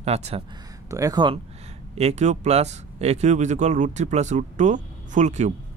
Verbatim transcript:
আচ্ছা, তো এখন এ cube plus A cube is equal root three plus root two full cube,